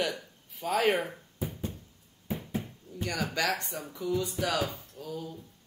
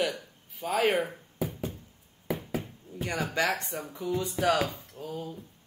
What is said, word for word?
fire. We're gonna back some cool stuff. Oh.